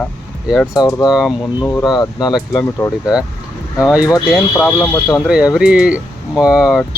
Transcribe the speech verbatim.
ಎರಡು ಸಾವಿರದ ಮುನ್ನೂರ ಹದಿನಾಲ್ಕು ಕಿಲೋಮೀಟ್ರ್ ಓಡಿದೆ. ಇವತ್ತು ಏನು ಪ್ರಾಬ್ಲಮ್ ಬಂತು ಅಂದರೆ ಎವ್ರಿ